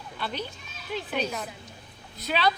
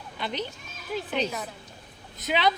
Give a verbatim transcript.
అవి shrubs